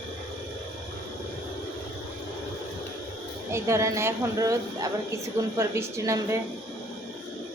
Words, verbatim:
এই ধরেন এখন রোদ, আবার কিছুক্ষণ পর বৃষ্টি নামবে।